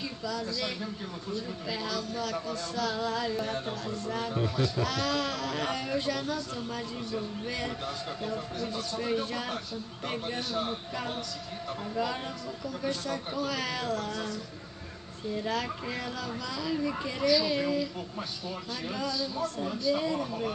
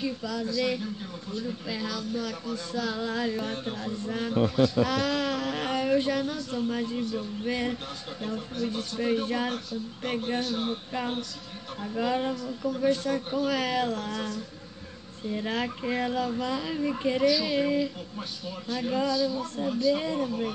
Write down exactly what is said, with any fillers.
que fazer, tudo ferra, moto, salário atrasado. Ah, eu já não tô mais de bobeira, já fui despejado quando pegando no carro. Agora vou conversar com ela. Será que ela vai me querer? Agora eu vou saber,